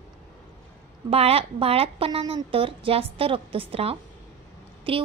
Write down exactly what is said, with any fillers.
बाळा बाळातपणानंतर जास्त रक्तस्राव,